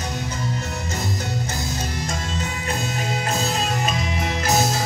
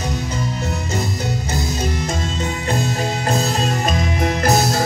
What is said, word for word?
(no speech)